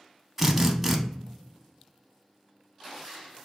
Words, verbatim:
(no speech)